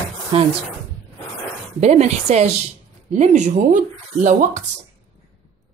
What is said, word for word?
هانتو بلا ما نحتاج لا مجهود لا وقت